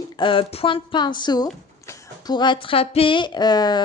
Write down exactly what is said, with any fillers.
euh, point de pinceau pour attraper... Euh,